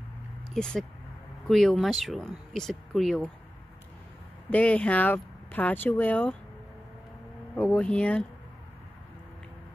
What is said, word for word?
It's a grilled mushroom. It's a grill. They have Parchewell over here.